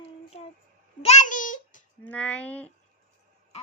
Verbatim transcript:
गाली नाही.